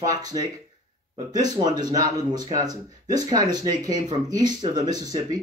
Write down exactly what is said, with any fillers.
fox snake, but this one does not live in Wisconsin. This kind of snake came from east of the Mississippi.